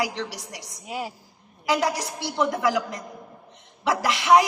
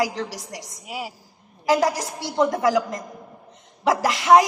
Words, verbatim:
your business. Yes. And that is people development. But the higher